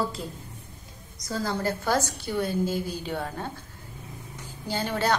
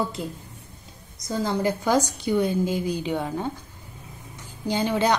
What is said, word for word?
Okay, so നമ്മുടെ first Q and A video ആണ്. ഞാൻ ഇവിടെ